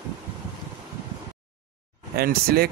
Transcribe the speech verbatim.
and select